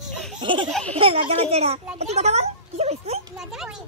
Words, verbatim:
লজ্জা করছে না। তুই কথা বল, কিছু বলিস তুই? লজ্জা করছে।